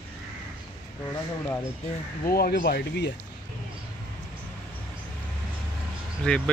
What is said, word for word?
थोड़ा सा उड़ा देते हैं। वो आगे वाइट भी है। रेब